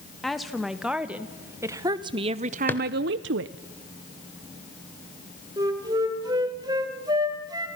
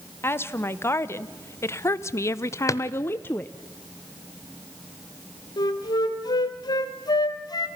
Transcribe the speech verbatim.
As for my garden, it hurts me every time I go into it.